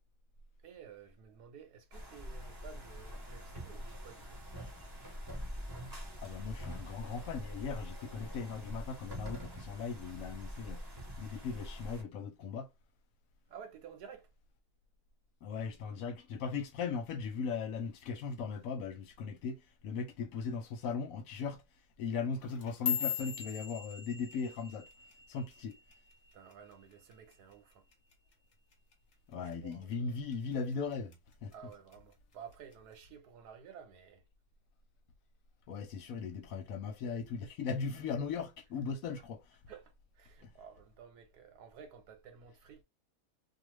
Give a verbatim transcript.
Et euh, je me demandais, est-ce que tu es fan de U F C ou pas du tout? Ah bah moi je suis un grand grand fan. Et hier j'étais connecté à une heure du matin quand Naruto a fait son live et il a annoncé les épées de la Shimaev et plein d'autres combats. Ah ouais, t'étais en direct? Ouais, j'étais en direct, j'ai pas fait exprès, mais en fait j'ai vu la, la notification, je dormais pas, bah je me suis connecté. Le mec était posé dans son salon en t-shirt et il annonce comme ça devant cent mille personnes qu'il va y avoir euh, D D P et Ramzat. Sans pitié. Putain, ouais, non, mais ce mec c'est un ouf. Hein. Ouais, il, il, vit une vie, il vit la vie de rêve. Ah ouais, vraiment. Bon, après, il en a chié pour en arriver là, mais. Ouais, c'est sûr, il a eu des problèmes avec la mafia et tout. Il a, il a dû fuir New York ou Boston, je crois. En même temps, mec, en vrai, quand t'as tellement de fric.